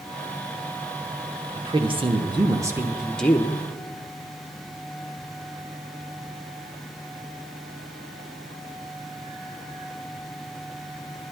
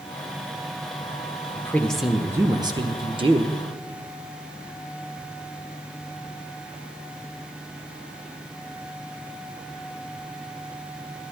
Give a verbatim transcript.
Pretty soon, you must be what you do.